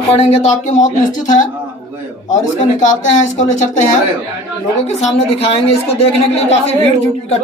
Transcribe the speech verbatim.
पढ़ेंगे तो आपकी मौत निश्चित है। और इसको निकालते हैं, इसको ले चलते हैं, लोगों के सामने दिखाएंगे। इसको देखने के लिए काफी भीड़ जुट